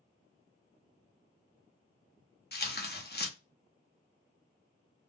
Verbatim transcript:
(no speech)